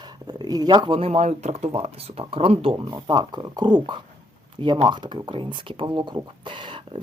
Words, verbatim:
і як вони мають трактуватися. Так, рандомно. Так, Крук. Є маг такий український, Павло Крук.